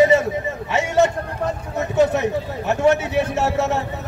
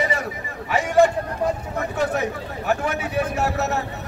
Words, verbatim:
ఐదు లక్షల రూపాయలు గుర్తుకొస్తాయి. అటువంటి చేసిన